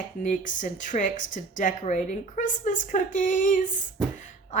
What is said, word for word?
techniques and tricks to decorating Christmas cookies.